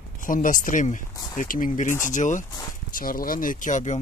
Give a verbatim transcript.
Honda Stream эки миң биринчи жылы чыгарылган эки объем